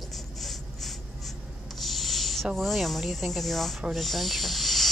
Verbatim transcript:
So William, what do you think of your off-road adventure?